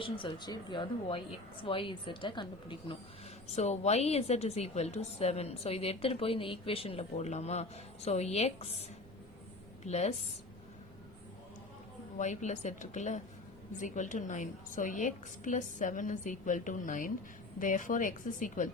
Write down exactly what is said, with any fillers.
வச்சு எப்படியாவது Y X Y இசட்டை கண்டுபிடிக்கணும். So Y Z is equal to seven. So இதை எடுத்துகிட்டு போய் இந்த ஈக்குவேஷனில் போடலாமா? So X plus Y plus எட் இருக்குல்ல is equal to nine. So x plus seven is equal to nine. Therefore x is equal